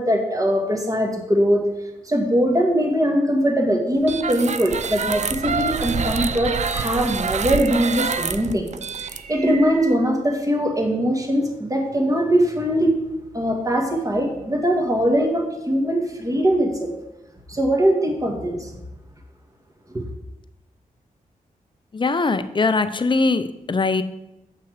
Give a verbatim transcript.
that uh, presides growth. So boredom may be uncomfortable, even painful, but necessity and comfort have never been the same thing. It remains one of the few emotions that cannot be fully uh, pacified without hollowing out human freedom itself. So, what do you think of this? Yeah, you're actually right.